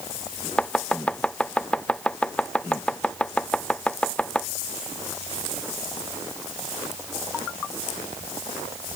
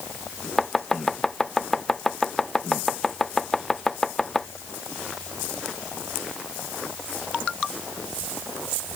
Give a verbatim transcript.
(no speech)